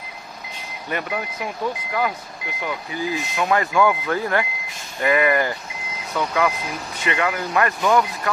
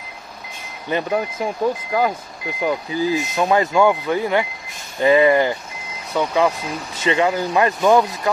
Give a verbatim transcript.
Lembrando que são todos carros, pessoal, que são mais novos aí, né? É, são carros que chegaram mais novos e